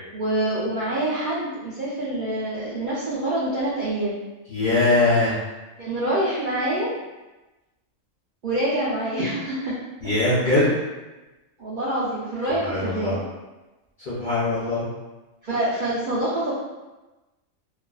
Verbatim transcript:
و ومعاه حد مسافر ل لنفس الغرض وتلات أيام. كان رايح معايا وراجع معايا. والله العظيم في الرايح وفي سبحان الراجع. الله، سبحان الله. ف فالصداقة